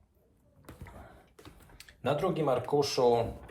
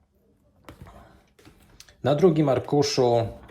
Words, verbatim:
Na drugim arkuszu